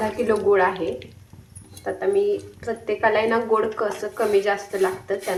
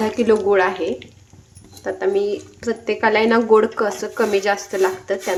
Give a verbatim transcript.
दहा किलो गोड आहे. तर आता मी प्रत्येकाला ना गोड कसं कमी जास्त लागतं त्या